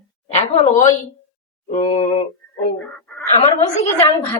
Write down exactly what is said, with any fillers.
এখন ওই আমার বলছি কি যে আমি ভাত